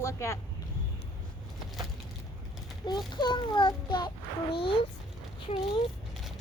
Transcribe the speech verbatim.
Look at. We can look at leaves, trees,